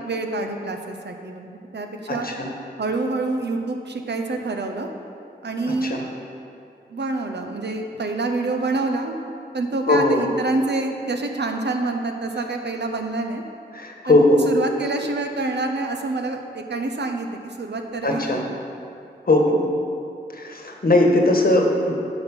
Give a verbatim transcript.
वेळ काढून क्लासेससाठी वगैरे. त्यापेक्षा अच्छा. हळू-हळू YouTube शिकायचं ठरवलं आणि अच्छा. बनवलं. म्हणजे पहिला व्हिडिओ बनवला, पण तो हो, काय आता हो. इतरांचे कसे छान-छान बनतात तसा काही पहिला बनला नाही. हो, पण हो. सुरुवात केल्याशिवाय कळणार नाही असं मला एकाने सांगितलं, की सुरुवात करायला अच्छा. हवी. हो, हो. नाही ते तसं